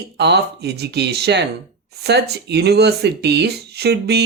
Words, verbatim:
of education. Such universities should be